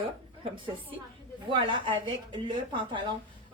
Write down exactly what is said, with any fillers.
comme ceci. Voilà, avec le pantalon